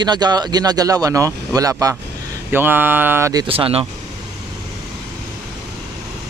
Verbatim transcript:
Ginaga, ginagalaw ano? Wala pa. Yung uh, dito sa ano?